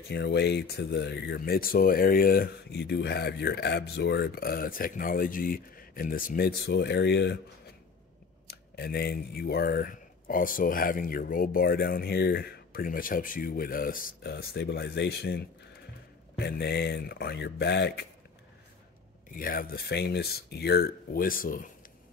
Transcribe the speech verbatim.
Making your way to the your midsole area, you do have your Absorb uh, technology in this midsole area. And then you are also having your roll bar down here. Pretty much helps you with uh, uh, stabilization. And then on your back, you have the famous Yurt whistle.